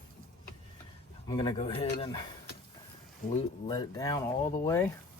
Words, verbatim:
I'm gonna go ahead and let it down all the way.